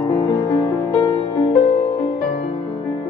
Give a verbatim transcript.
(no speech)